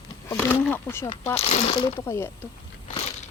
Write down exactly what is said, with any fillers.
Pag ginuha ko siya pa, kompleto kaya to.